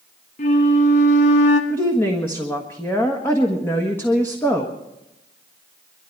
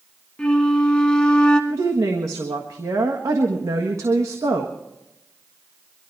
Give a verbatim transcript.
Good evening, Mister Lapierre. I didn't know you till you spoke.